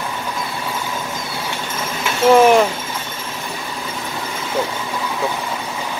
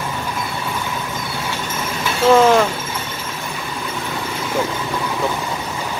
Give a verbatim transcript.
Oh. Stop. Stop.